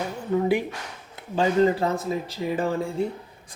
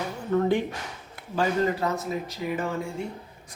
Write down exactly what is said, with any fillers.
నుండి బైబిల్ని ట్రాన్స్లేట్ చేయడం అనేది